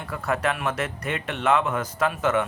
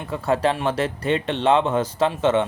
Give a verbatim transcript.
bank खात्यांमध्ये थेट लाभ हस्तांतरण